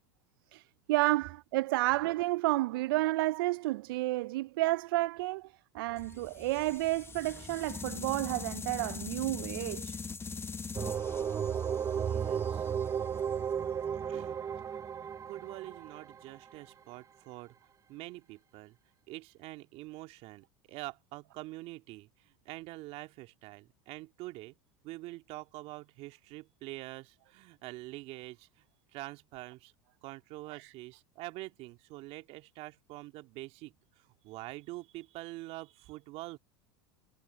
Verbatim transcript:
Yeah, it's everything from video analysis to G- GPS tracking and to A I based prediction like football has entered a new age. Yes, football is not just a sport for many people, it's an emotion, a, a community, and a lifestyle. And today we will talk about history, players, uh, leagues, transfers, controversies, everything. So let us start from the basic. Why do people love football?